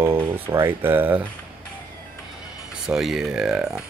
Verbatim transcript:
right there. So yeah.